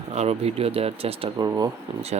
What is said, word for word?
আরও ভিডিও দেওয়ার চেষ্টা করব ইনশাআল্লাহ।